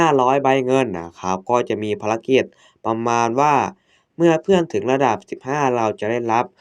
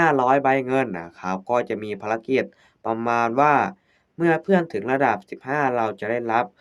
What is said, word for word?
ห้าร้อยใบเงินนะครับก็จะมีภารกิจประมาณว่าเมื่อเพื่อนถึงระดับสิบห้าเราจะได้รับ